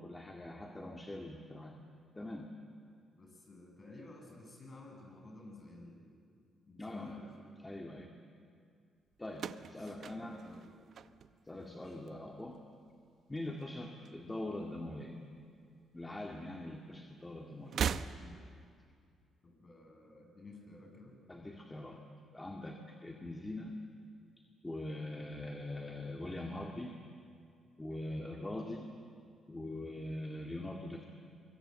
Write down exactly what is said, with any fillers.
كل حاجة حتى لو مش هي اللي مخترعاها. تمام. بس تقريبا اصلا الصين عملت الموضوع ده من زمان، من اه. سنة ألف. ايوه ايوه. طيب اسألك انا، اسألك سؤال اقوى. مين اللي اكتشف الدورة الدموية؟ العالم يعني اللي اكتشف الدورة الدموية. طب آه، اديني اختيارات كده. اديك اختيارات. عندك ابن سينا، وويليام هارفي، والرازي، وليوناردو دافنشي.